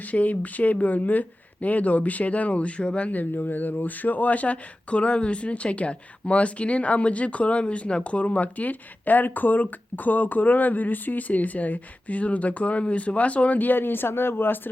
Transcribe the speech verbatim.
şey bir şey bölümü neydi o? Bir şeyden oluşuyor. Ben de biliyorum neden oluşuyor. O aşağı koronavirüsünü çeker. Maskenin amacı koronavirüsünden korumak değil. Eğer kor ko koronavirüsüyseniz yani vücudunuzda koronavirüsü varsa onu diğer insanlara bulaştırır.